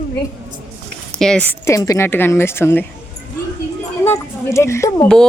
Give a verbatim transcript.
Yes తెంపినట్టు కనిపిస్తుంది. బో